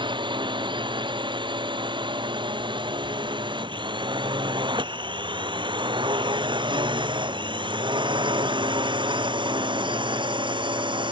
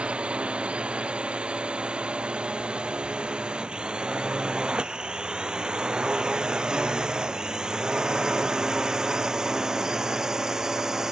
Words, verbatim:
(no speech)